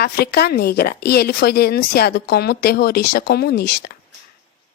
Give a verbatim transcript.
África Negra e ele foi denunciado como terrorista comunista.